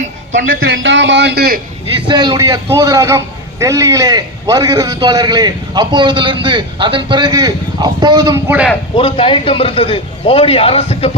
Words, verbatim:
தொண்ணூத்தி ரெண்டாம் ஆண்டு இஸ்ரேலுடைய தூதரகம் டெல்லியிலே வருகிறது தோழர்களே. அப்பொழுதிலிருந்து அதன் பிறகு அப்பொழுதும் கூட ஒரு தயக்கம் இருந்தது. மோடி அரசுக்கு